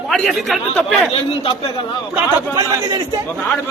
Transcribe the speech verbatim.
వాడు చేసిన కరెక్ట్ తప్పే తప్పే కదా. ఇప్పుడు ఆ తప్పు పది మంది తెలిస్తే